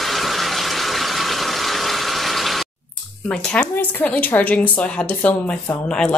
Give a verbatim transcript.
My camera is currently charging, so I had to film on my phone. I left